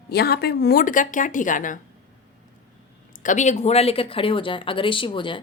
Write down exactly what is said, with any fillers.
यहाँ पे मूड का क्या ठिकाना, कभी ये घोड़ा लेकर खड़े हो जाएं, अग्रेसिव हो जाएं,